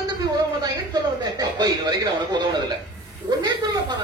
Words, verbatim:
உதவ மாட்டாங்கன்னு சொல்ல வந்தேன். அப்ப இது வரைக்கும் நான் உனக்கு உதவுனதில்லை. ஒன்னே சொல்லப்பா.